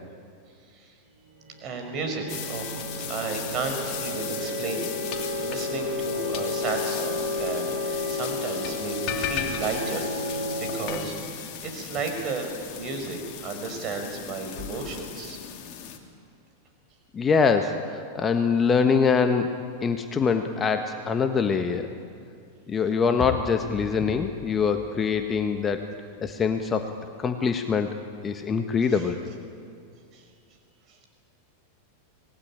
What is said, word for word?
And music, oh, I can't even explain it. Listening to a sad song can sometimes make me feel lighter because it's like the music understands my emotions. Yes, and learning an instrument adds another layer. You, you are not just listening, you are creating that a sense of accomplishment is incredible.